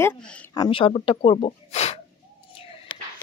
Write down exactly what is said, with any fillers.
আমি শরবতটা করব।